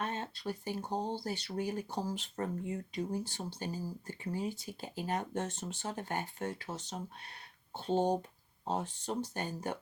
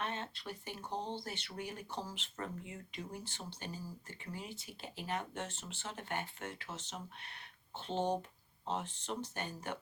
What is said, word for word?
I actually think all this really comes from you doing something in the community, getting out there, some sort of effort or some club or something that